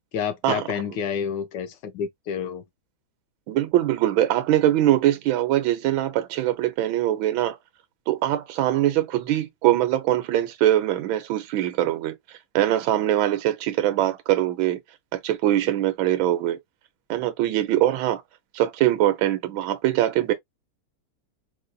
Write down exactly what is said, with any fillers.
कि आप क्या हाँ, पहन के आए हो, कैसा दिखते हो? बिल्कुल, बिल्कुल ब आपने कभी नोटिस किया होगा जिस दिन आप अच्छे कपड़े पहने होंगे ना, तो आप सामने से खुद ही को मतलब कॉन्फिडेंस फ म महसूस फ़ील करोगे, है ना? सामने वाले से अच्छी तरह बात करोगे, अच्छे पोज़ीशन में खड़े रहोगे, है ना? तो ये भी और हाँ, सबसे इम्पोर्टेंट वहाँ पे जाके बै